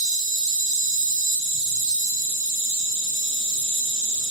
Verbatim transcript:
(no speech)